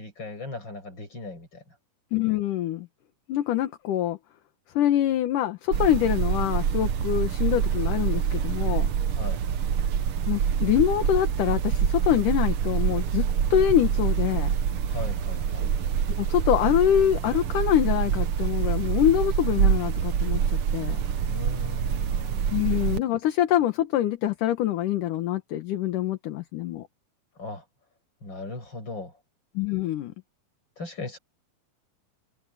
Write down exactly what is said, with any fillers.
切り替えがなかなかできないみたいな。うーん。なんかなんかこう、それに、まあ、外に出るのはすごくしんどい時もあるんですけども、はい。もうリモートだったら私外に出ないともうずっと家にいそうで、はいはいはい。もう外歩い歩かないんじゃないかって思うぐらい、もう運動不足になるなとかって思っちゃって。うーん、なんか私は多分外に出て働くのがいいんだろうなって自分で思ってますね、もあ、なるほど。う。うん。確かに